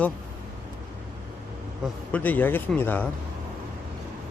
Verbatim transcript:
어, 꼴대기 하겠습니다.